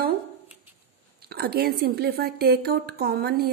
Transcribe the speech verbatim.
Now again simplify, take out common here.